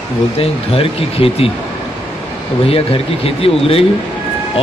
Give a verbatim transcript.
बोलते हैं घर की खेती, तो भैया घर की खेती उग रही